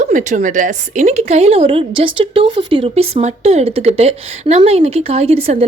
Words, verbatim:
Metro Madras. இன்னைக்கு கையில் ஒரு ஜஸ்ட் டூ ஃபிஃப்டி ருபீஸ் மட்டும் எடுத்துக்கிட்டு நம்ம இன்னைக்கு காய்கறி சந்தையில்